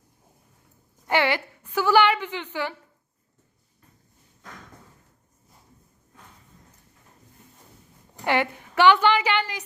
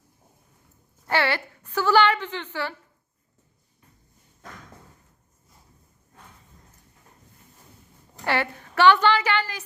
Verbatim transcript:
Evet. Sıvılar büzülsün. Evet. Gazlar genleşsin.